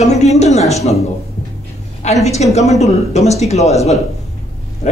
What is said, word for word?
come into international law and which can come into domestic law as well.